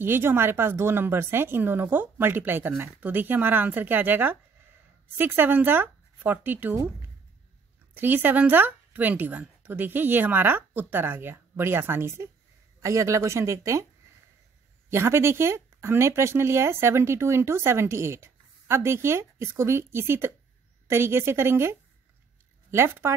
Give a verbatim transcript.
ये जो हमारे पास दो नंबर्स हैं इन दोनों को मल्टीप्लाई करना है। तो देखिए हमारा आंसर क्या आ जाएगा, सिक्स सेवन ज़ा फोर्टी टू, थ्री सेवन ज़ा ट्वेंटी वन। तो देखिए ये हमारा उत्तर आ गया बड़ी आसानी से। आइए अगला क्वेश्चन देखते हैं। यहाँ पे देखिए हमने प्रश्न लिया है seventy two into seventy eight. अब देखिए इसको भी इसी तरीके से करेंगे। Left part